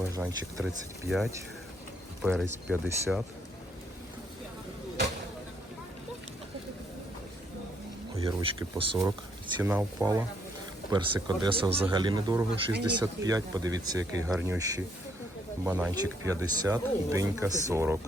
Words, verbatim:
Баклажанчик тридцять п'ять, перець п'ятдесят. Огірочки по сорок, ціна впала. Персик Одеса взагалі недорого, шістдесят п'ять. Подивіться, який гарнющий. Бананчик п'ятдесят, динька сорок.